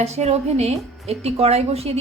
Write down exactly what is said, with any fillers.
গ্যাসের ওভেনে একটি কড়াই বসিয়ে